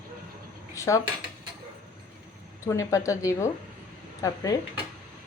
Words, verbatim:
সব ধনেপাতা দেব, তারপরে